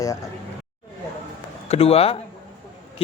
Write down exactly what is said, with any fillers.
Kedua,